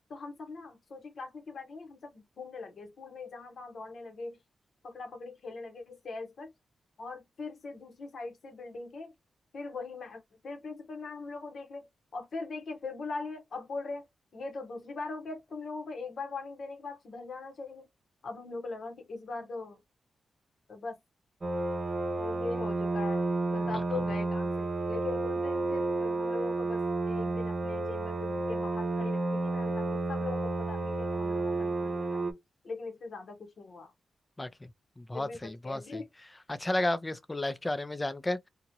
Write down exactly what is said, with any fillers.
तो हम सब ना सोचे क्लास में क्यों बैठेंगे, हम सब घूमने लगे स्कूल में, जहां तहां दौड़ने लगे, पकड़ा पकड़ी खेलने लगे स्टेयर्स पर। और फिर से दूसरी साइड से बिल्डिंग के, फिर वही मैम, फिर प्रिंसिपल मैम हम लोग को देख ले, और फिर देख के फिर बुला लिए और बोल रहे हैं ये तो दूसरी बार हो गया, तुम लोगों को एक बार वार्निंग देने के बाद सुधर जाना चाहिए। अब हम लोग को लगा कि इस बार तो, तो बस ये हो चुका है, बस अब तो गए काम से। लेकिन उस दिन फिर हम लोगों को बस एक दिन अपने चेम्बर के बाहर खड़ी रखी थी मैम, ताकि सब लोगों को पता लगे कि हम लोग को खड़ी रखा है। लेकिन इससे ज्यादा कुछ नहीं हुआ। बाकी फिर बहुत भी सही, सब बहुत खेलते। सही। अच्छा लगा आपके स्कूल लाइफ के बारे में जानकर।